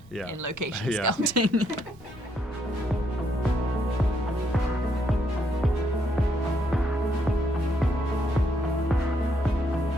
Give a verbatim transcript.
yeah. in location yeah. scouting.